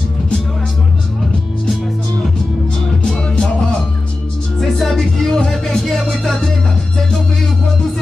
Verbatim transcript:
Cê sabe que o rap aqui é muita treta. Cê não veio quando cê